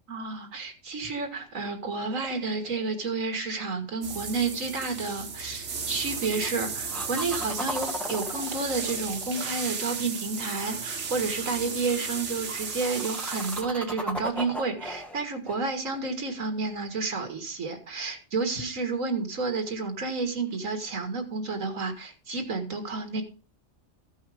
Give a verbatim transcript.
啊，其实，呃，国外的这个就业市场跟国内最大的区别是，国内好像有有更多的这种公开的招聘平台，或者是大学毕业生就直接有很多的这种招聘会，但是国外相对这方面呢就少一些，尤其是如果你做的这种专业性比较强的工作的话，基本都靠内